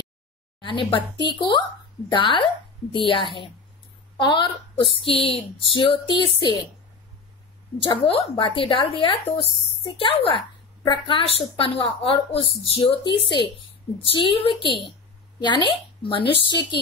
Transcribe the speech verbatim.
यानी बत्ती को डाल दिया है। और उसकी ज्योति से, जब वो बाती डाल दिया तो उससे क्या हुआ, प्रकाश उत्पन्न हुआ, और उस ज्योति से जीव की यानी मनुष्य की